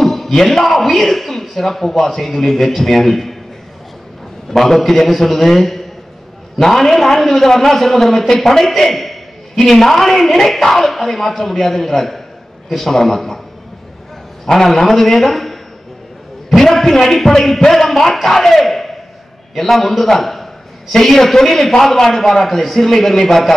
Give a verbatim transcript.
எல்லா உயிருக்கும் சிறப்புவா செய்துள்ள வேற்றுமையானது. பகவத்கீதை என்ன சொல்லுது? நானே நான்கு வித வர்ணாசிரம தர்மத்தை படைத்தேன், இனி நானே நினைத்தாலும் அதை மாற்ற முடியாதுங்கிறார் கிருஷ்ண பரமாத்மா. ஆனால் நமது வேதம் பிறப்பின் அடிப்படையில் பேதம் பார்க்காதே, எல்லாம் ஒன்றுதான். செய்கிற தொழிலை பாகுபாடு பாராட்டதை, சிறுமை பெருமை பார்க்காத.